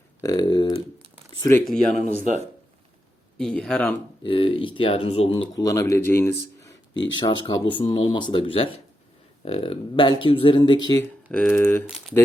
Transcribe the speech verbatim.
Ee, sürekli yanınızda her an e, ihtiyacınız olduğunda kullanabileceğiniz bir şarj kablosunun olması da güzel. Ee, belki üzerindeki e,